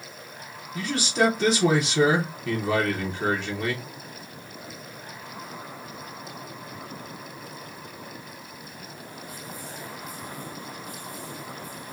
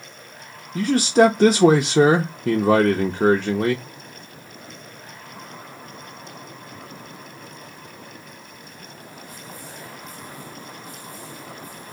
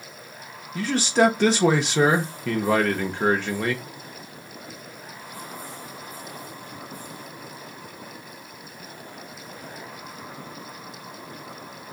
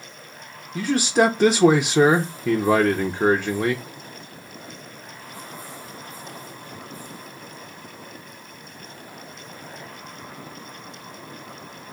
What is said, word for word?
You just step this way, sir, he invited encouragingly.